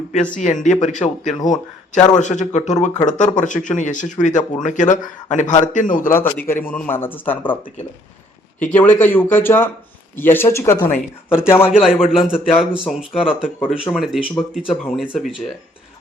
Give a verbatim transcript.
UPSC NDA परीक्षा उत्तीर्ण होऊन चार वर्षाचे कठोर व खडतर प्रशिक्षण यशस्वीरित्या पूर्ण केलं आणि भारतीय नौदलात अधिकारी म्हणून मानाचं स्थान प्राप्त केलं. हे केवळ एका युवकाच्या यशाची कथा नाही, तर त्यामागील आई वडिलांचा त्याग, संस्कार, अथक परिश्रम आणि देशभक्तीच्या भावनेचा विजय आहे.